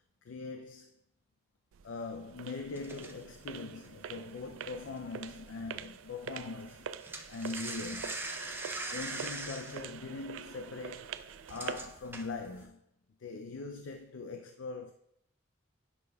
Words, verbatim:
creates a meditative experience for both performance and performers and viewers. Ancient culture didn't separate art from life. They used it to explore